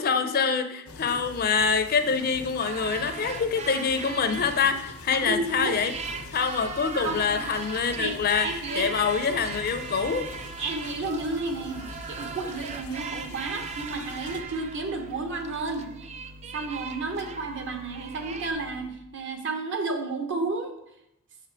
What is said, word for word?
Sao sao sao mà cái tư duy của mọi người nó khác với cái tư duy của mình hả ta? Hay là sao vậy? Sao mà cuối cùng là thành lên được là chạy bầu với thằng người yêu cũ? Em nghĩ là như thì kiểu quỵ nó khổ quá, nhưng mà thằng ấy nó chưa kiếm được mối ngon hơn. Xong rồi nó mới quay về bàn này, xong nó kêu là xong nó dụ muốn cúng.